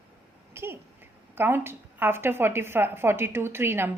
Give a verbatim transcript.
Okay, count after forty-two three numbers.